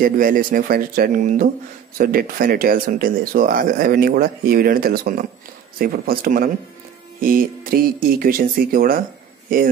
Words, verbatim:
Z వాల్యూస్ని find చేయడానికి ముందు సో డెట్ ఫైండ్ చేయాల్సి ఉంటుంది. సో అవన్నీ కూడా ఈ వీడియోని తెలుసుకుందాం. సో ఇప్పుడు ఫస్ట్ మనం ఈ త్రీ ఈక్వేషన్స్కి కూడా